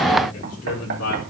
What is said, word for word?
It's driven by